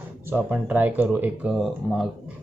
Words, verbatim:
सो आपण ट्राय करू एक माग